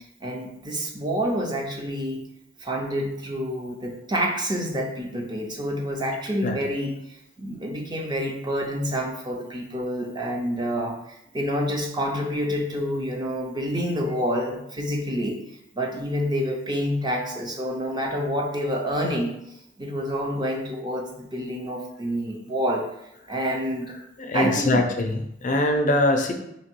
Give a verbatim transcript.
And this wall was actually funded through the taxes that people paid. So it was actually Right. very, it became very burdensome for the people, and uh, they not just contributed to, you know, building the wall physically, but even they were paying taxes. So no matter what they were earning, it was all going towards the building of the wall. And I think, Exactly. And uh, see,